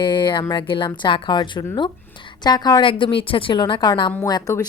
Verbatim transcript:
আমরা গেলাম চা খাওয়ার জন্য। চা খাওয়ার একদমই ইচ্ছা ছিল না, কারণ আম্মু এত বেশি